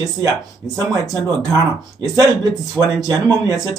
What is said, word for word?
Yesia, in some way, Tendo Ghana, a celebrities for an enchantment,